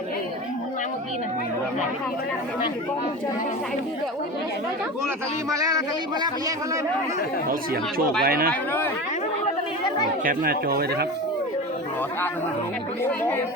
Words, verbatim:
เขาเสี่ยงโชคไว้นะแคปหน้าจอไว้นะครับ